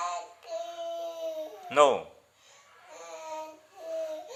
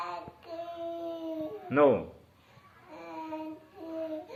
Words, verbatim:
No.